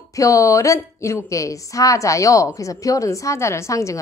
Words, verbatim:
별은 일곱 개의 사자요. 그래서 별은 사자를 상징을